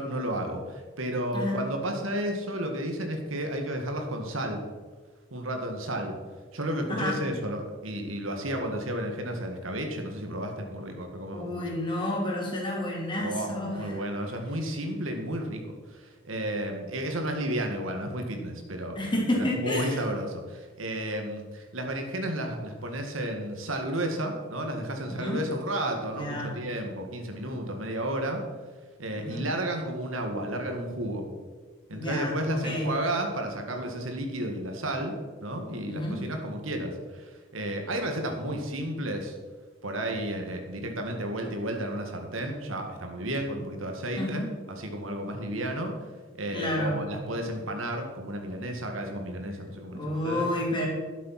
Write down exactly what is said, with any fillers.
no lo hago. Pero Ajá. cuando pasa eso, lo que dicen es que hay que dejarlas con sal, un rato en sal. Yo lo que escuché Ajá. es eso, ¿no? y, y lo hacía cuando hacía berenjenas en escabeche, no sé si probaste, muy rico. Como... Uy, no, pero suena buenazo. Oh, muy bueno, o sea, es muy simple y muy rico. Eh, eso no es liviano igual, no es muy fitness, pero, pero es muy sabroso. Eh, las berenjenas las, las pones en sal gruesa, ¿no? Las dejas en sal gruesa un rato, no yeah. mucho tiempo, quince minutos, media hora, eh, y largan como un agua, largan un jugo. Entonces yeah, después las okay. enjuagás para sacarles ese líquido y la sal, ¿no? Y las uh-huh. cocinas como quieras. Eh, hay recetas muy simples, por ahí eh, directamente vuelta y vuelta en una sartén, ya está muy bien, con un poquito de aceite, uh-huh. así como algo más liviano. Eh, claro. Las puedes empanar como una milanesa, acá decimos milanesa, no sé cómo le dicen. Uy, pero